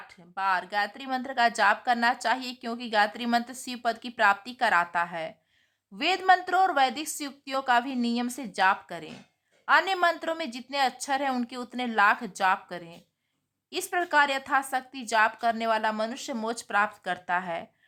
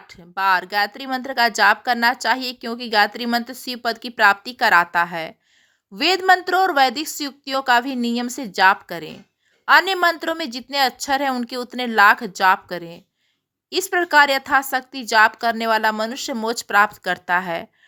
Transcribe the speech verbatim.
बार गायत्री मंत्र का जाप करना चाहिए, क्योंकि गायत्री मंत्र शिव पद की प्राप्ति कराता है। वेद मंत्रों और वैदिक युक्तियों का भी नियम से जाप करें। अन्य मंत्रों में जितने अक्षर हैं उनके उतने लाख जाप करें। इस प्रकार यथाशक्ति जाप करने वाला मनुष्य मोक्ष प्राप्त करता है।